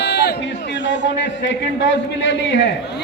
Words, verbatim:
तीसरी लोगों ने सेकंड डोज भी ले ली है।